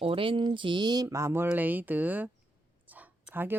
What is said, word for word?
오렌지 마멀레이드. 자, 가격